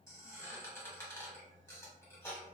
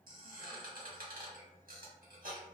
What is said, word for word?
(no speech)